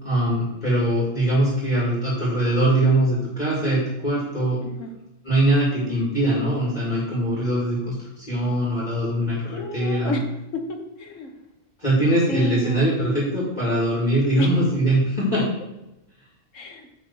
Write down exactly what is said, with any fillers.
Am, pero digamos que al a tu alrededor, digamos, de tu casa, de tu cuarto, Ujú. no hay nada que te impida, ¿no? O sea, no hay como ruidos de construcción o al lado de una carretera. Mm. O sea, tienes el Sí. escenario perfecto para dormir, digamos, bien.